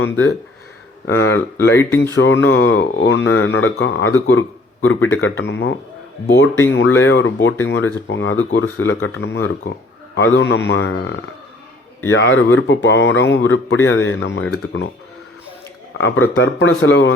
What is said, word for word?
வந்து லைட்டிங் ஷோன்னு ஒன்று நடக்கும், அதுக்கு ஒரு குறிப்பிட்ட கட்டணமும், போட்டிங் உள்ளே ஒரு போட்டிங் மாதிரி வச்சுருப்பாங்க, அதுக்கு ஒரு சில கட்டணமும் இருக்கும். அதுவும் நம்ம யார் விருப்ப வரவங்க விருப்பப்படி அதை நம்ம எடுத்துக்கணும். அப்புறம் தர்ப்பண செலவு